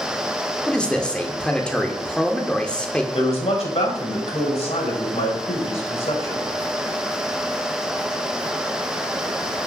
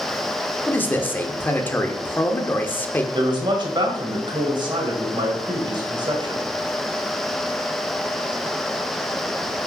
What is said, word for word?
What is this, a planetary parliament or a space? There was much about him that coincided with my previous conception.